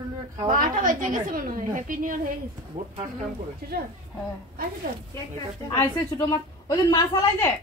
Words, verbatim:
বাটা বাজে গেছে মনে হয় হ্যাপি নিউ ইয়ার হয়ে গেছে বহুত ফাস্ট কাম করে ছোট হ্যাঁ আচ্ছা কেক কাটতে আইছে ছোট মাছ ওই দিন মাছ আলাই যে